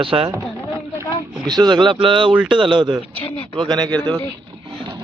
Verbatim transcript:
असं बिसू सगळं आपलं उलट झालं होतं बघ गाण्या करते बघ